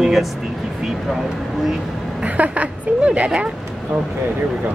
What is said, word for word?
You got stinky feet, probably. Say no, Dada. Okay, here we go.